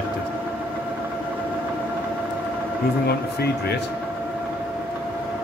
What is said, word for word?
Moving on to feed rate.